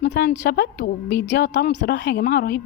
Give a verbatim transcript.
مثلا شبت وبيديها طعم بصراحة يا جماعة رهيب